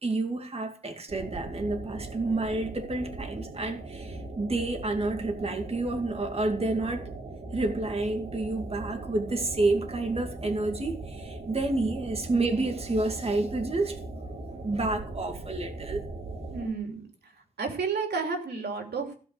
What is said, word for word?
You have texted them in the past multiple times and they are not replying to you, or, no, or they're not replying to you back with the same kind of energy, then yes, maybe it's your side to just back off a little. Hmm. I feel like I have lot of